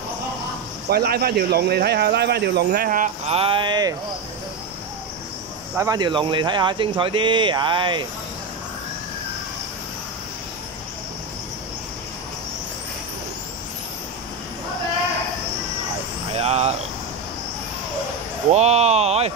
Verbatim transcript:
喂，拉翻條龍嚟睇下，拉翻條龍睇下，係。拉翻條龍嚟睇下，精彩啲，係。係啊。哇！